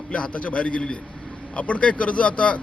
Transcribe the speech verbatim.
आपल्या हाताच्या बाहेर गेलेली आहे. आपण काही कर्ज आता